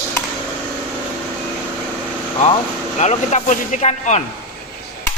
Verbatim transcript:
Off. Lalu kita posisikan on.